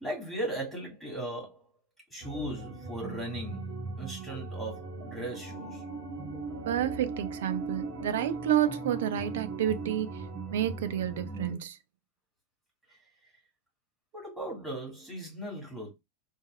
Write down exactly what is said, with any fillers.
Like wear athletic uh, shoes for running instead of dress shoes. Perfect example. The right clothes for the right activity make a real difference. What about the seasonal clothes?